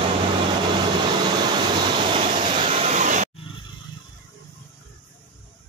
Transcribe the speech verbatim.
(no speech)